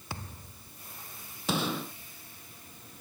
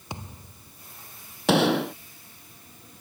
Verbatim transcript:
(no speech)